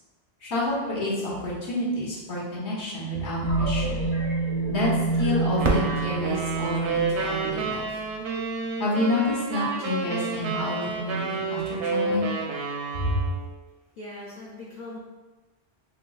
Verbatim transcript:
Travel creates opportunities for connection without pressure. That skill often carries over into everyday life. Have you noticed some changes in how you communicate after traveling? Yes, I've become